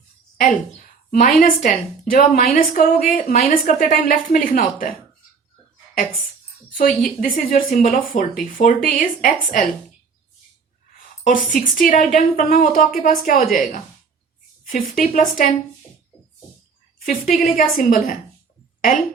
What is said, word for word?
L minus ten, जब आप minus करोगे माइनस करते टाइम लेफ्ट में लिखना होता है x, so this is your symbol of forty, forty is x L. और सिक्सटी राइट हैंड करना हो तो आपके पास क्या हो जाएगा फिफ्टी प्लस टेन, फिफ्टी के लिए क्या सिंबल है एल,